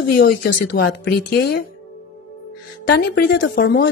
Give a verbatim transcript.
vijojë kjo situatë pritjeje? Tani pritet të formohet